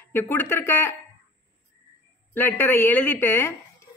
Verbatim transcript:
இங்கே கொடுத்துருக்க லெட்டரை எழுதிட்டு